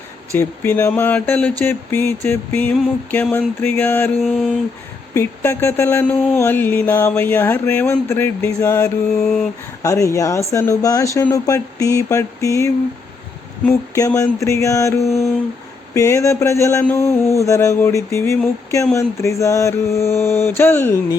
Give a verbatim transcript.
చెప్పిన మాటలు చెప్పి చెప్పి ముఖ్యమంత్రి గారు పిట్ట కథలను అల్లినావయ్య రేవంత్ రెడ్డి సారు. అరే యాసను భాషను పట్టి పట్టి ముఖ్యమంత్రి గారు పేద ప్రజలను ఊదరగొడితివి ముఖ్యమంత్రి సారు. చల్